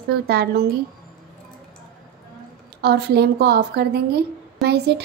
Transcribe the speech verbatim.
पे उतार लूँगी और फ्लेम को ऑफ़ कर देंगे। मैं इसे